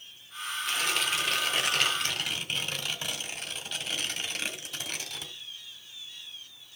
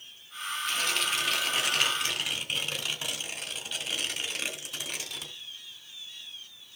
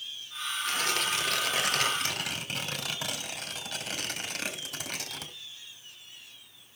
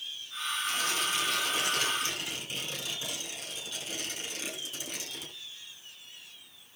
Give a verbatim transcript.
(no speech)